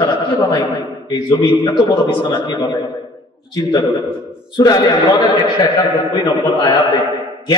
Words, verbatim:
বিছানা কে বানায়, এই জমিন এত বড় বিছানা কে বানায়, চিন্তা করে। সূরা আলে ইমরানের একশো একানব্বই নম্বর আয়াতে